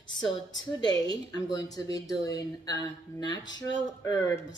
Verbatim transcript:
So today I'm going to be doing a natural herb